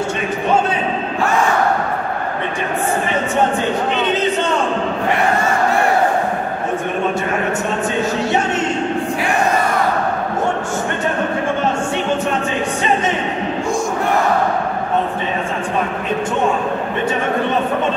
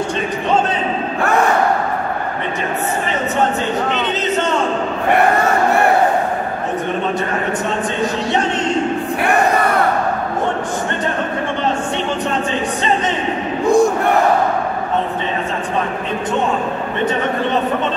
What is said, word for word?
Robin! Mit dem zweiundzwanzig Edison! Unsere Nummer dreiundzwanzig Janni! Und mit der Rückennummer siebenundzwanzig Cedric! Auf der Ersatzbank im Tor mit der Rückennummer fünfundachtzig